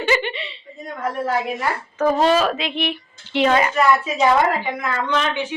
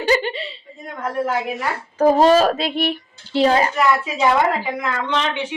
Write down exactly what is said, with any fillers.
ওই জন্য ভালো লাগে না, তবুও দেখি কি হয়। আছে যাওয়ার, কেন আমার বেশি